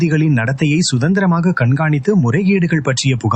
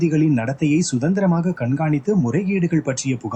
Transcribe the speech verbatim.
நடத்தையை சுதந்திரமாக கண்காணித்து முறைகேடுகள் பற்றிய புகார்